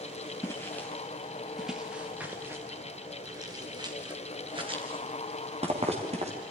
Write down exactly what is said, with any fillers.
(no speech)